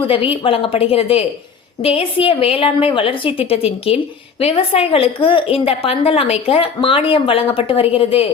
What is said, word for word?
உதவி வழங்கப்படுகிறது. தேசிய வேளாண்மை வளர்ச்சி திட்டத்தின் கீழ் விவசாயிகளுக்கு இந்த பந்தல் அமைக்க மானியம் வழங்கப்பட்டு வருகிறது.